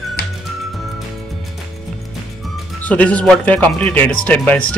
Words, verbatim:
So this is what we have completed step by step.